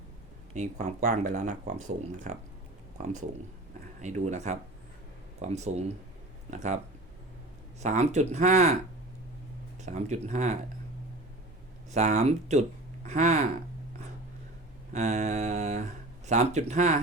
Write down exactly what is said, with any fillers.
นี่ความกว้างไปแล้วนะความสูงนะครับความสูงให้ดูนะครับความสูงนะครับ สามจุดห้า สามจุดห้า สามจุดห้า อ่า สามจุดห้า